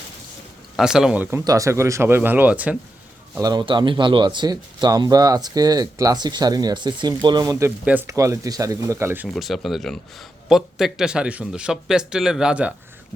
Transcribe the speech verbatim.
আসসালামু আলাইকুম। তো আশা করি সবাই ভালো আছেন, আল্লাহর মতো আমি ভালো আছি। তো আমরা আজকে ক্লাসিক শাড়ি নিয়ে আসছি, সিম্পলের মধ্যে বেস্ট কোয়ালিটির শাড়িগুলো কালেকশন করছি আপনাদের জন্য। প্রত্যেকটা শাড়ি সুন্দর, সব প্যাস্টেলের রাজা।